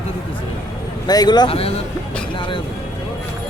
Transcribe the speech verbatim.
না এগুলো